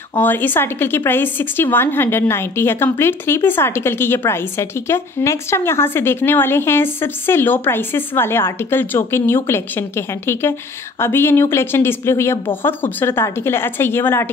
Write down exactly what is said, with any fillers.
और इस आर्टिकल की price sixty one hundred ninety है। कंप्लीट थ्री पीस आर्टिकल की ये प्राइस है, ठीक है। नेक्स्ट हम यहाँ से देखने वाले हैं सबसे लो प्राइसेस वाले आर्टिकल जो कि न्यू कलेक्शन के हैं, ठीक है। अभी ये न्यू कलेक्शन डिस्प्ले हुई है, बहुत खूबसूरत आर्टिकल है। अच्छा, ये वाला आर्टिकल